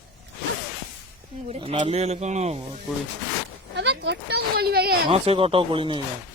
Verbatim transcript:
ନାଲି ହେଲେ କଣ କୋଳି ହଁ ସେ କଟକ କୋଳି ନେଇ